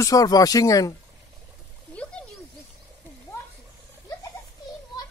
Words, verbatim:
for washing and